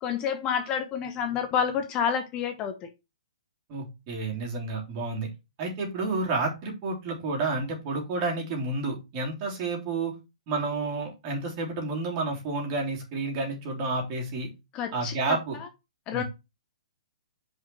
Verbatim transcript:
కొంసేపు మాట్లాడుకునే సందర్భాలు కూడా చాలా క్రియేట్ అవుతాయి. ఓకే. నిజంగా బావుంది. అయితే ఇప్పుడు రాత్రి పూటలు కూడా అంటే పడుకోవడానికి ముందు ఎంతసేపు మనం ఎంతసేపటి ముందు మనం ఫోను గాని, స్క్రీన్ గాని చూడడం ఆపేసి, ఆ గ్యాపు ఖచ్చితంగా హ్మ్.